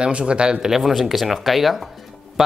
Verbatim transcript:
Podemos sujetar el teléfono sin que se nos caiga